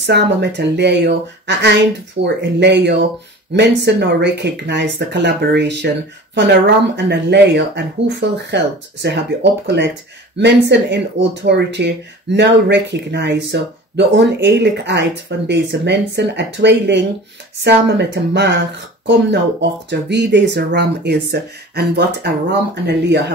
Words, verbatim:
Sama Metaleo, Aind for Eleo, mensen recognize de collaboration van Aram en Eleo en hoeveel geld ze hebben opgelegd. Mensen in authority now recognize de oneerlijkheid van deze mensen. Een tweeling samen met een maag, kom nou achter wie deze Ram is en wat Aram en Eleo